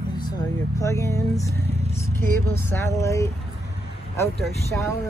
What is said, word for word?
There's all your plugins, cable, satellite, outdoor shower.